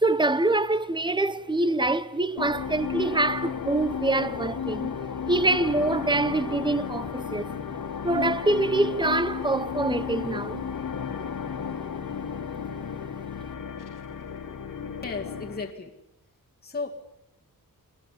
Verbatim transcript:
So W F H made us feel like we constantly have to prove we are working, even more than we did in offices. Productivity turned performative now. Yes, exactly. So